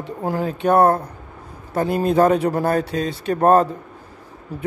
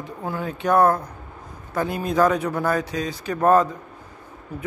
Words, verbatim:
उन्होंने क्या तालीमी इदारे जो बनाए थे, इसके बाद